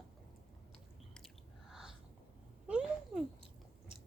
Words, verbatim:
음.